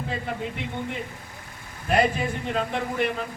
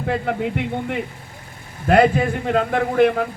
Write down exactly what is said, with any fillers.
పేట్ల meeting ఉంది. దయచేసి మీరు అందరు కూడా ఏమనుకో